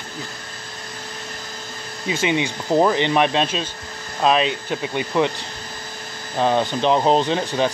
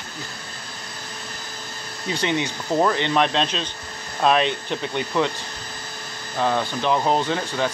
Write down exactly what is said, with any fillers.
You've seen these before in my benches. I typically put uh, some dog holes in it, so that's